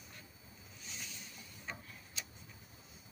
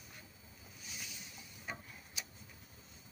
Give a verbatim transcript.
(no speech)